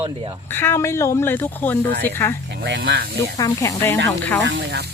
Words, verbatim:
ต้นเดียวข้าวไม่ล้มเลยทุกคนดูสิคะแข็งแรงมากดูความแข็งแรงของเขา